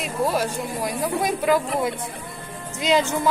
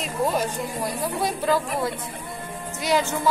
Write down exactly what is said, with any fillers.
Боже мой, ну вы пробовать. Две отжимания.